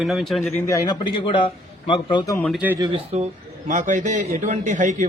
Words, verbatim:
విన్నవించడం జరిగింది. అయినప్పటికీ కూడా మాకు ప్రభుత్వం మొండి చేయి చూపిస్తూ మాకైతే ఎటువంటి హైక్